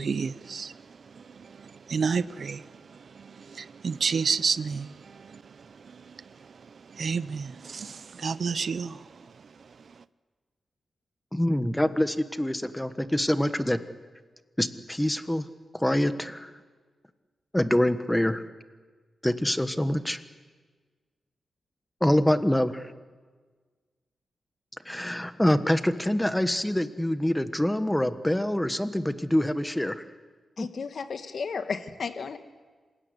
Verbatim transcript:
He is. And I pray in Jesus' name. Amen. God bless you all. Mm, God bless you too, Isabel. Thank you so much for that just peaceful, quiet, adoring prayer. Thank you so, so much. All about love. Uh, Pastor Kenda, I see that you need a drum or a bell or something, but you do have a share. I do have a share. I don't